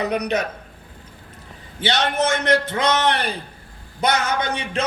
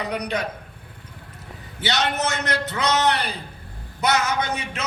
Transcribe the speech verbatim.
London. Yang ngồi metro, ba ba nhịp